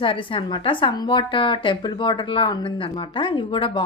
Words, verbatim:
సారీస్ అనమాట. Some what temple border లా ఉండింది అనమాట. ఇవి కూడా